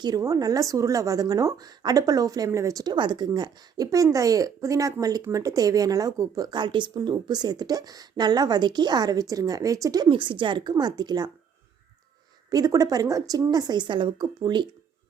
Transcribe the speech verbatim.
வதக்கிடுவோம். நல்லா சுருளை வதங்கணும். அடுப்பை லோ ஃப்ளேமில் வச்சுட்டு வதக்குங்க. இப்போ இந்த புதினாக்கு மல்லிக்கு மட்டும் தேவையான அளவுக்கு உப்பு, கால் டீஸ்பூன் உப்பு சேர்த்துட்டு நல்லா வதக்கி ஆற வச்சுருங்க. வச்சுட்டு மிக்ஸி ஜாருக்கு மாற்றிக்கலாம். இப்போ இது கூட பாருங்கள் சின்ன சைஸ் அளவுக்கு புளி,